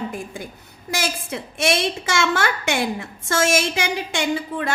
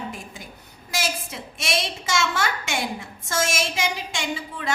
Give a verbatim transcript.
Twenty three. Next eight comma ten. So eight and ten కూడా